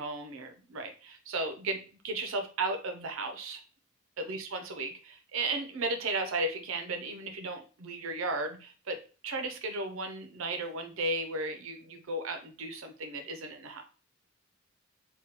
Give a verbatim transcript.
home, you're right. So get get yourself out of the house at least once a week and meditate outside if you can, but even if you don't leave your yard, but try to schedule one night or one day where you you go out and do something that isn't in the house.